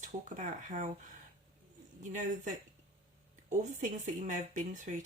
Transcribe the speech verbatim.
talk about how, you know, that all the things that you may have been through